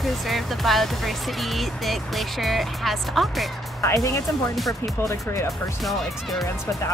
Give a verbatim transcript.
preserve the biodiversity that Glacier has to offer. I think it's important for people to create a personal experience with the